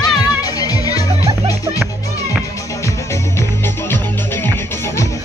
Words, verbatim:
(no speech)